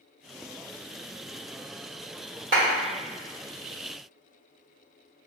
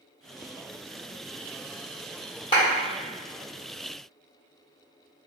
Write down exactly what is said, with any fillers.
(no speech)